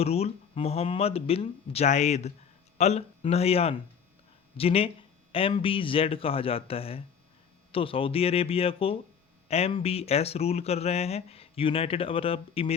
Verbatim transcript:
rule Mohammad बिन जायद Al Nahyan, जिन्हें M B Z कहा जाता है, तो सऊदी अरेबिया को एम बी एस रूल कर रहे हैं, यूनाइटेड अरब इमिरेट्स